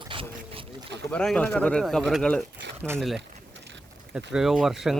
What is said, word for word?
കബറുകൾ കണ്ടില്ലേ, എത്രയോ വർഷങ്ങൾ